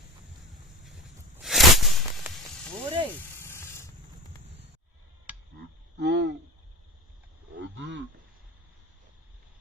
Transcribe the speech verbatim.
ఊరే అది